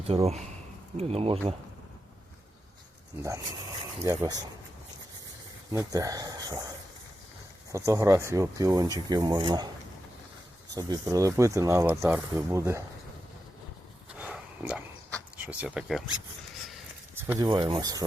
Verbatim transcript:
Ну, можна, да, якось не те, що фотографію піончиків можна собі прилепити на аватарку і буде, да, щось я таке, сподіваємось, що